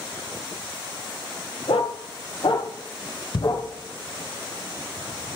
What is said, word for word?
(no speech)